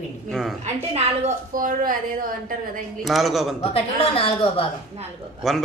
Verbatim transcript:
అంటే నాలుగో ఫోర్ అదేదో అంటారు కదా ఇంగ్లీష్, నాలుగో వంతు, ఒకటిలో నాలుగో భాగం, నాలుగో భాగం.